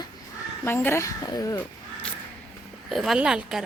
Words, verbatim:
ഭയങ്കര നല്ല ആൾക്കാരാണ്.